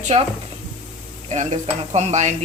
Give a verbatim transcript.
ketchup, and I'm just gonna combine